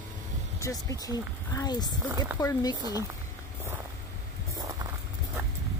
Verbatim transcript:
just became ice. Look at poor Mickey.